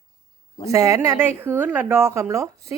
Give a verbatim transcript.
แสนน่ะได้คืนละดอกกำโลสิ